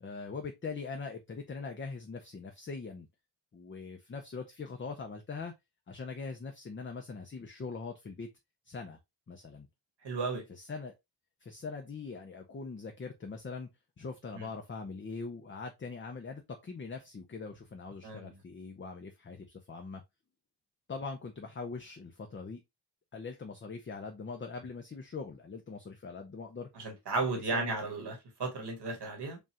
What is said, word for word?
آآ وبالتالي أنا ابتديت إن أنا أجهّز نَفْسي نفسيًا، وفي نَفْس الوقت في خطوات عملتها عشان أجهّز نَفْسي إن أنا مثلًا هاسيب الشغل وهاقعد في البيت سَنة مثلًا. حلو أوي. في السنة في السنة دي يعني أكون ذاكرت مثلًا، شُفت أنا إمم. باعرف أعمل إيه، وقعدت يعني أعمل إعادة تقييم لنفسي وكده، وأشوف أنا عاوز أشتغل أيوه. في إيه، وأعمل إيه في حياتي بصفة عامة. طبعًا كنت باحوّش الفترة دي، قلّلت مصاريفي على قد ما أقدر قبل ما أسيب الشغل، قلّلت مصاريفي على قد ما أقدر عشان تتعوّد بحيث يعني على ال الفترة اللي أنت داخل عليها؟